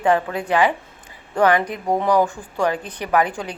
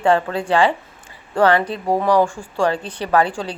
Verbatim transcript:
তারপরে যায়। তো আন্টির বৌমা অসুস্থ আর কি, সে বাড়ি চলে